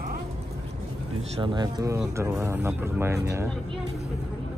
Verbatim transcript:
Di sana itu ada wahana bermainnya.